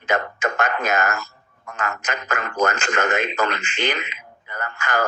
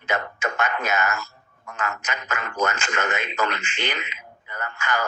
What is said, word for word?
tepatnya mengangkat perempuan sebagai pemimpin dalam hal